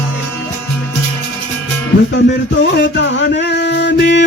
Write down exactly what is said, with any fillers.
ਤਾਂ ਮੇਰੇ ਤੋਂ ਦਾਨ